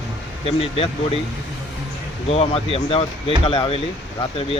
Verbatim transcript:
તેમની death body ગોવામાંથી Ahmedabad ગઈકાલે આવેલી રાત્રે બે